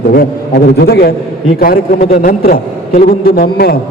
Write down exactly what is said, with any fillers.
ಅದರ ಜೊತೆಗೆ ಈ ಕಾರ್ಯಕ್ರಮದ ನಂತರ ಕೆಲವೊಂದು ನಮ್ಮ